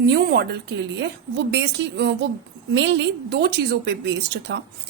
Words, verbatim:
New model के लिए वो बेस्ड वो मेनली दो चीजों पे बेस्ड था।